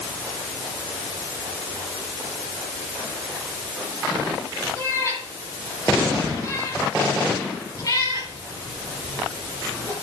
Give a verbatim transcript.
(no speech)